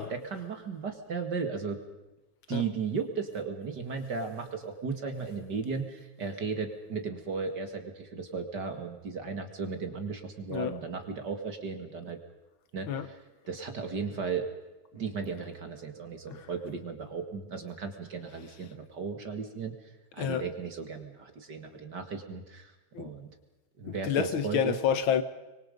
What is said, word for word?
Der kann machen, was er will. Also die, ja. die juckt es da irgendwie nicht. Ich meine, der macht das auch gut, sag ich mal, in den Medien. Er redet mit dem Volk, er ist halt wirklich für das Volk da und diese eine Aktion mit dem angeschossen worden ja. und danach wieder auferstehen und dann halt, ne, ja. das hat auf jeden Fall, die, ich meine, die Amerikaner sind jetzt auch nicht so ein Volk, würde ich mal behaupten. Also man kann es nicht generalisieren oder pauschalisieren. Also ja. die denken nicht so gerne nach, die sehen aber die Nachrichten und die lassen sich gerne vorschreiben,